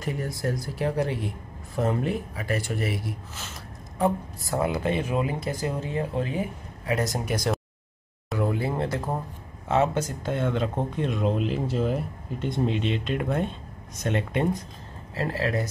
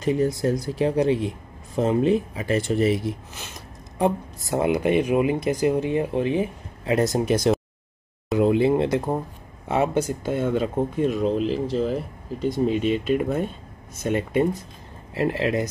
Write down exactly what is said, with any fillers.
Epithelial cell से क्या करेगी, फर्मली अटैच हो जाएगी। अब सवाल आता है ये रोलिंग कैसे हो रही है और ये एडेशन कैसे हो रही है। रोलिंग में देखो आप बस इतना याद रखो कि रोलिंग जो है it is mediated by सेलेक्टेंस and adhesion